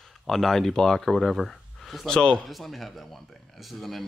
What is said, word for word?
on ninety block or whatever. Just let so me, just let me have that one thing. This is an